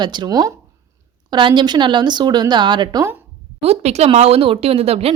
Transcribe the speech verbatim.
வச்சுருவோம். ஒரு அஞ்சு நிமிஷம் நல்லா வந்து சூடு வந்து ஆறட்டும். டூத் பிக்கில் மாவு வந்து ஒட்டி வந்தது அப்படின்னா